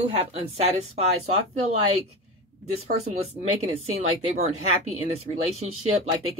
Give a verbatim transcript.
have unsatisfied. So I feel like this person was making it seem like they weren't happy in this relationship, like they